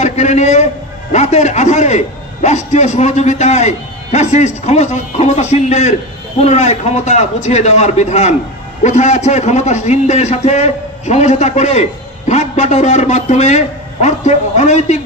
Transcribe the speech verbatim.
কেড়ে নিয়ে রাতের আধারে রাষ্ট্রীয় সহযোগিতায় ফ্যাসিস্ট ক্ষমতাসীনদের পুনরায় ক্ষমতা বুঝিয়ে দেওয়ার বিধান কোথায় আছে? ক্ষমতাসীনদের সাথে সমঝোতা করে ভাগ বাটোয়ারার মাধ্যমে অর্থ অনৈতিক